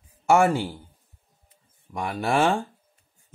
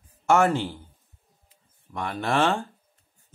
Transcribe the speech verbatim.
Ani. Mana